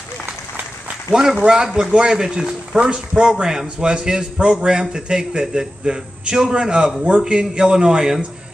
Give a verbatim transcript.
One of Rod Blagojevich's first programs was his program to take the, the, the children of working Illinoisans